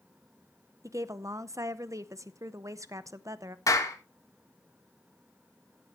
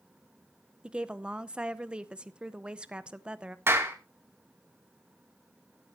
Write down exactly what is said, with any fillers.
He gave a long sigh of relief as he threw the waste scraps of leather